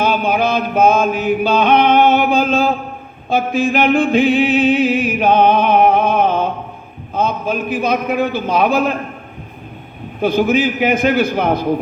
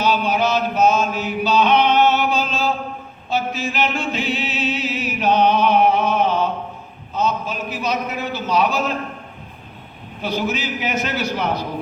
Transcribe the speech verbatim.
महाराज बाली महाबल अति रणधीरा। आप बल की बात करो तो महाबल है, तो सुग्रीव कैसे विश्वास होगा।